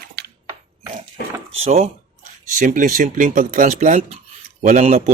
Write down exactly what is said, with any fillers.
So, simpleng-simpleng pag-transplant, walang na po